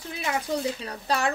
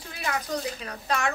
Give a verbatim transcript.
চুলের আঁচল দেখে নাও, দারুণ